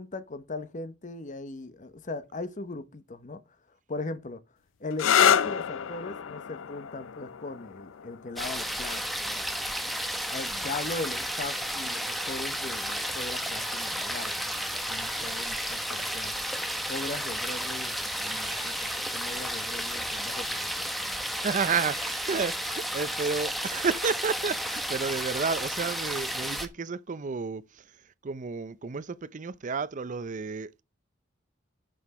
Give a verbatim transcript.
junta con tal gente y hay, o sea, hay sus grupitos, ¿no? Por ejemplo, el staff de los actores no se juntan pues con el, el que lava los platos. Ya hablo del staff y los actores de las obras que hacen hablar, como son obras de Broadway, son obras de Broadway con bajo pero, pero de verdad, o sea, me, me dices que eso es como, como, como estos pequeños teatros, los de